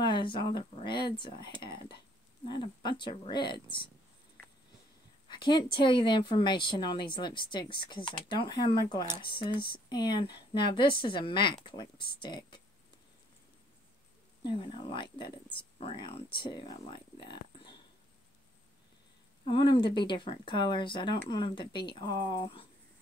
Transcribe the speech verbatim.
Was all the reds I had. I had a bunch of reds. I can't tell you the information on these lipsticks because I don't have my glasses. And now this is a MAC lipstick. Oh, and I like that it's brown too. I like that. I want them to be different colors. I don't want them to be all